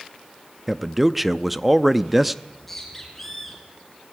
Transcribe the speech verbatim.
Cappadocia was already destined